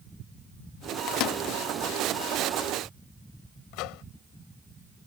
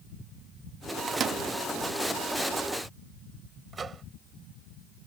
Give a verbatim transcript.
(no speech)